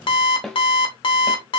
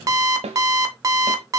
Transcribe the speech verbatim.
(no speech)